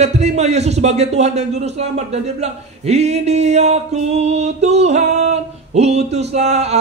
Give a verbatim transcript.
terima Yesus sebagai Tuhan dan Juru Selamat. Dan dia bilang, ini aku Tuhan, utuslah